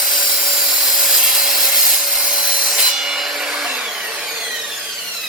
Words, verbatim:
(no speech)